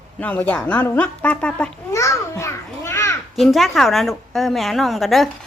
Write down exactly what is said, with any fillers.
น้องบ่อยากเนาะลูกเนาะไปไปไปน้องอยากกินชาเข่านะลูกเออแม่น้องกันเด้อ